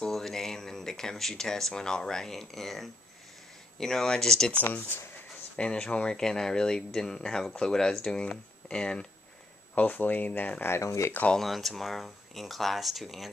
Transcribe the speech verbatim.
school today, and then the chemistry test went alright, and, you know, I just did some Spanish homework, and I really didn't have a clue what I was doing, and hopefully that I don't get called on tomorrow in class to answer.